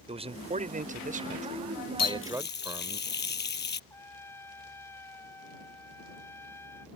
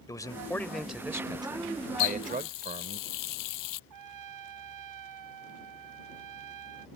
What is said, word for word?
It was imported into this country by a drug firm